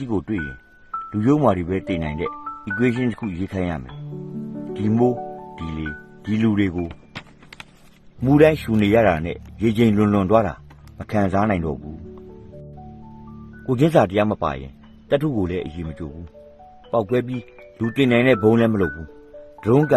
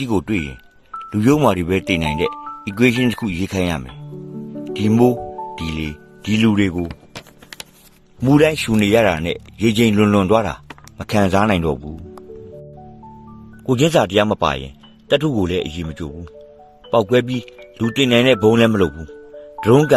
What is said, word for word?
ကိုတွေ့ရင်လူယုံမာတွေပဲတည်နိုင်တဲ့ equation တစ်ခုရေးခိုင်းရမယ်ဒီမိုးဒီလေဒီလူတွေကိုမူတိုင်းရှူနေရတာနဲ့ရေချိန်လွန်လွန်သွားတာမခံစားနိုင်တော့ဘူးကိုချင်းစာတရားမပါရင်တတ်ထုကိုလည်းအရေးမကြိုဘူးပောက်ကွဲပြီးလူတင်နိုင်တဲ့ဘုံလည်းမလုပ်ဘူးဒရုန်း